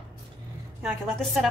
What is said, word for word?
Now I can let this set up